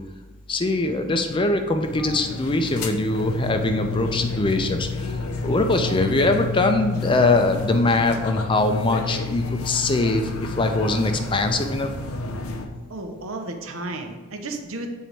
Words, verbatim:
See, that's very complicated situation when you having a broke situations. What about you? Have you ever done uh, the math on how much you could save if life wasn't expensive enough? Oh, all the time. I just do